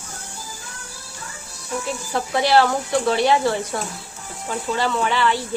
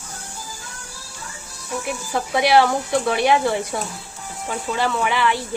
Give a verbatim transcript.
કેમ કે શક્કરિયા અમુક તો ગળ્યા જ હોય છે, પણ થોડા મોડા આવી ગયા.